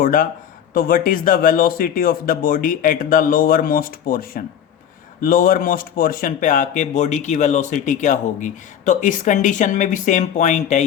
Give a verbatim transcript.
घोड़ा, तो what is the velocity of the body at the lower most portion, lower most portion पे आके body की velocity क्या होगी। तो इस कंडीशन में भी सेम पॉइंट है,